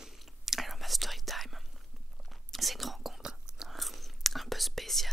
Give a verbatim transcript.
Alors ma story time, c'est une rencontre un peu spéciale